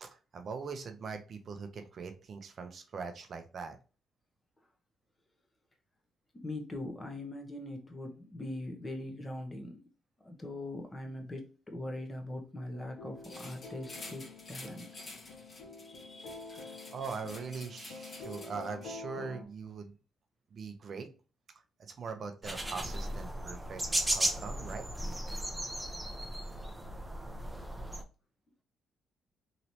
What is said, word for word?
I've always admired people who can create things from scratch like that. Me too. I imagine it would be very grounding, though I'm a bit worried about my lack of artistic talent. Oh, I really sure. Uh, I'm sure you would be great. It's more about the process than perfect outcome, right?